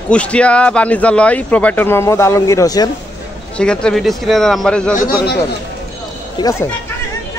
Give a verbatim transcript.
Kushtia বাণিজ্যালয় proprietor Mohammad Alamgir Hossain. সেক্ষেত্রে video স্ক্রিনের নাম্বারে যোগাযোগ করতে পারেন। ঠিক আছে।